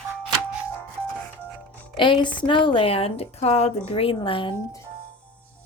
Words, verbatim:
A snowland called Greenland